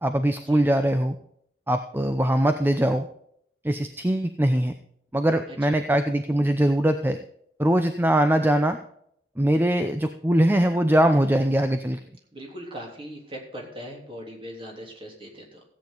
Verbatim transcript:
आप अभी स्कूल जा रहे हो, आप वहाँ मत ले जाओ, ये चीज़ ठीक नहीं है। मगर मैंने अच्छा। कहा कि देखिए मुझे ज़रूरत है, रोज़ इतना आना-जाना, मेरे जो कूल्हे हैं वो जाम हो जाएँगे आगे चल के। बिल्कुल, काफ़ी इफ़ेक्ट पड़ता है बॉडी पे ज़्यादा स्ट्रेस देते हैं तो।